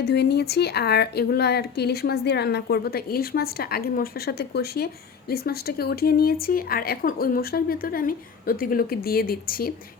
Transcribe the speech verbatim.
ধুয়ে নিয়েছি আর এগুলো আর কি ইলিশ মাছ দিয়ে রান্না করব। তাই ইলিশ মাছটা আগে মশলার সাথে কষিয়ে ইলিশ মাছটাকে উঠিয়ে নিয়েছি আর এখন ওই মশলার ভেতরে আমি লতিগুলোকে দিয়ে দিচ্ছি।